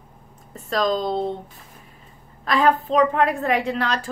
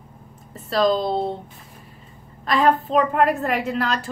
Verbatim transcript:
So I have four products that I did not